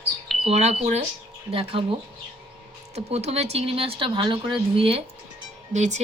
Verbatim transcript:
বড়া করে দেখাবো। তো প্রথমে চিংড়ি মাছটা ভালো করে ধুয়ে বেছে